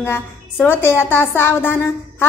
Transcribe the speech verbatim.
श्रोते आता सावधान,